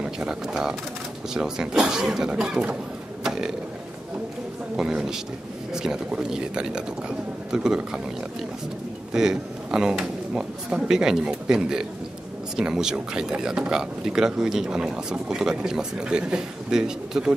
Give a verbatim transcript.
キャラクター、こちらを選択していただくと、えー、このようにして好きなところに入れたりだとかということが可能になっています。であの、まあ、スタンプ以外にもペンで好きな文字を書いたりだとかリクラ風にあの遊ぶことができますので、で一通り